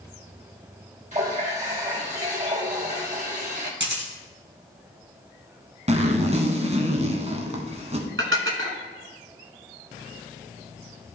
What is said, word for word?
(no speech)